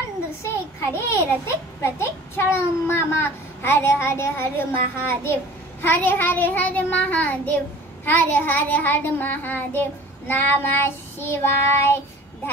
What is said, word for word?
चंद्रशेखरे रतिक प्रतीक्षणं मम। हर हर हर महादेव, हर हर हर महादेव, हर हर हर महादेव, नमः शिवाय।